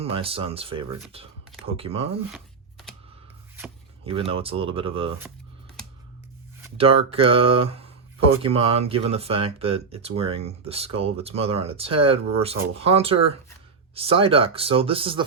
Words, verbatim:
My son's favorite Pokemon, even though it's a little bit of a dark uh, Pokemon, given the fact that it's wearing the skull of its mother on its head. Reverse Hollow Haunter, Psyduck. So this is the